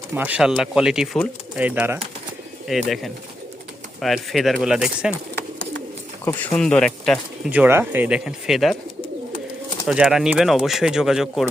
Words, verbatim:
মাশাআল্লাহ quality full. এই দাঁড়া, এই দেখেন পায়ের ফেদারগুলো দেখছেন, খুব সুন্দর একটা জোড়া। এই দেখেন ফেদার। তো যারা নেবেন অবশ্যই যোগাযোগ করবেন।